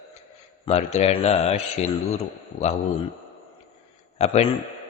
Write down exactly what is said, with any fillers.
मारुतीरायांना शेंदूर वाहून आपण